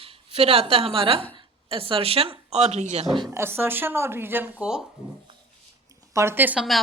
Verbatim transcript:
फिर आता है हमारा असर्शन और रीजन। असर्शन और रीजन को पढ़ते समय